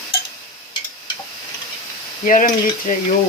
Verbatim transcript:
Yarım litre yoğurt.